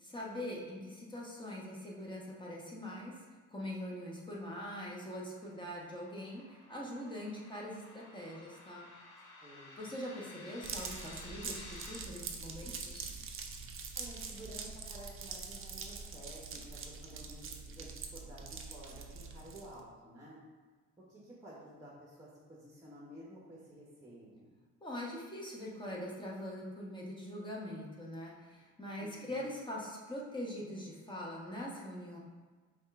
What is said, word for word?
Saber em que situações a insegurança aparece mais, como em reuniões formais ou a discordar de alguém, ajuda a indicar as estratégias, tá? Hum. Você já percebeu se algo facilita ou dificulta nesses momentos? A insegurança parece mais em reuniões técnicas ou quando a gente precisa discordar de um colega com cargo alto, né? O que que pode ajudar a pessoa a se posicionar mesmo com esse receio? Bom, é difícil ver colegas travando por medo de julgamento, né? Mas criar espaços protegidos de fala nas reuniões